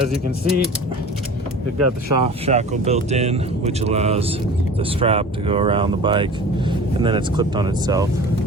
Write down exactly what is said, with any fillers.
As you can see, we've got the soft shackle built in, which allows the strap to go around the bike, and then it's clipped on itself.